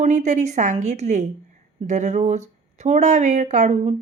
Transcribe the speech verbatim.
कोणीतरी सांगितले, दररोज थोडा वेळ काढून